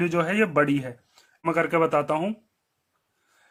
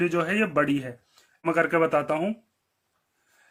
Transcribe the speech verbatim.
जो है ये बड़ी है। मैं करके बताता हूँ।